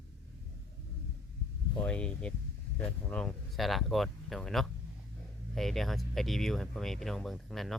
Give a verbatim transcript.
คอยเฮ็ดเรื่องของน้องสาระก่อนเนาะเนาะเดี๋ยวเราจะไปรีวิวให้พ่อแม่พี่น้องเบิ่งทั้งนั้นเนาะ